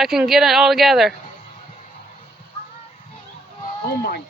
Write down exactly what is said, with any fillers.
I can get it all together. Oh my